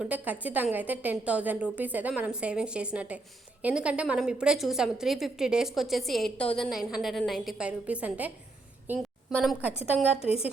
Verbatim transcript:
ఉంటే ఖచ్చితంగా అయితే టెన్ థౌజండ్ రూపీస్ అయితే మనం సేవింగ్స్ చేసినట్టే. ఎందుకంటే మనం ఇప్పుడే చూసాము త్రీ ఫిఫ్టీ డేస్కి వచ్చేసి eight thousand nine hundred and ninety five rupees అంటే మనం ఖచ్చితంగా త్రీ సిక్స్టీ